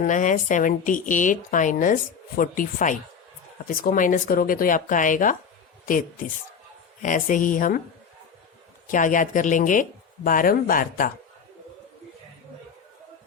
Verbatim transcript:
करना है seventy eight minus forty five. आप इसको माइनस करोगे तो ये आपका आएगा तैतीस। ऐसे ही हम क्या ज्ञात कर लेंगे, बारंबारता।